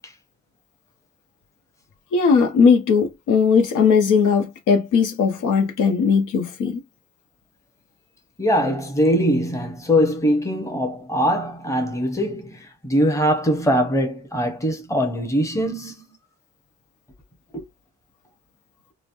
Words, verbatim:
Yeah, me too. Oh, it's amazing how a piece of art can make you feel. Yeah, it's really is. And so speaking of art and music, do you have two favorite artists or musicians?